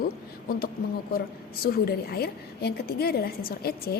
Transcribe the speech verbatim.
untuk mengukur suhu dari air. Yang ketiga adalah sensor E C